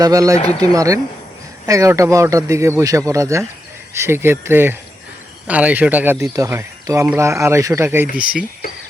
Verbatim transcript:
বেলায় যদি মারেন এগারোটা বারোটার দিকে বসে পড়া যায়, সেক্ষেত্রে আড়াইশো টাকা দিতে হয়। তো আমরা আড়াইশো টাকাই দিছি।